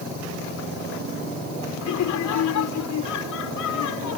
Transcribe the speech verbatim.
(no speech)